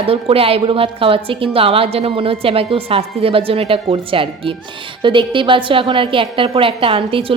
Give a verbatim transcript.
আদর করে আইবুড়ো ভাত খাওয়াচ্ছে, কিন্তু আমার যেন মনে হচ্ছে আমাকেও শাস্তি দেওয়ার জন্য এটা করছে আর কি। তো দেখতেই পাচ্ছ এখন আর কি একটার পর একটা আনতেই চলে